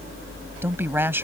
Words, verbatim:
Don't be rash